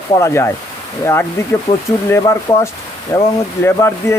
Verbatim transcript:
করা যায়। একদিকে প্রচুর লেবার কস্ট এবং লেবার দিয়ে